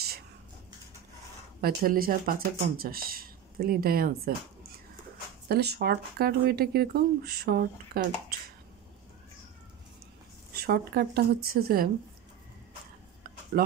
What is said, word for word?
পঁয়তাল্লিশ আর পাঁচে পঞ্চাশ, তাহলে এটাই আনসার। তাহলে শর্টকাট ওয়েটা কীরকম? শর্টকাট শর্টকাটটা হচ্ছে যে